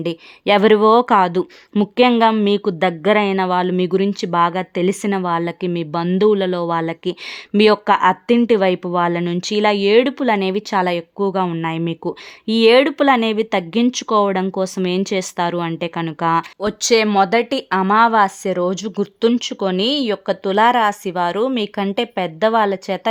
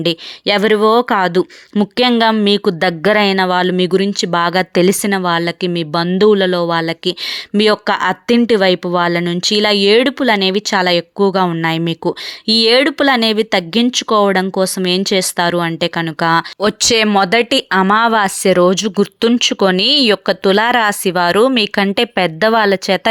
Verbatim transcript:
ఎవరివో కాదు, ముఖ్యంగా మీకు దగ్గరైన వాళ్ళు, మీ గురించి బాగా తెలిసిన వాళ్ళకి, మీ బంధువులలో వాళ్ళకి, మీ యొక్క అత్తింటి వైపు వాళ్ళ నుంచి ఇలా ఏడుపులు అనేవి చాలా ఎక్కువగా ఉన్నాయి మీకు. ఈ ఏడుపులు అనేవి తగ్గించుకోవడం కోసం ఏం చేస్తారు అంటే కనుక వచ్చే మొదటి అమావాస్య రోజు గుర్తుంచుకొని ఈ యొక్క తులారాశి వారు మీకంటే పెద్దవాళ్ళ చేత